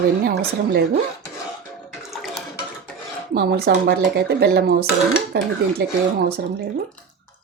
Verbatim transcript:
ఇవన్నీ అవసరం లేదు. మామూలు సాంబార్లోకి అయితే బెల్లం అవసరం, కానీ దీంట్లోకి ఏం అవసరం లేదు.